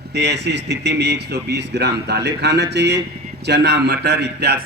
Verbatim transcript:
तो ऐसी स्थिति में एक सौ बीस ग्राम दालें खाना चाहिए। चना, मटर इत्यादि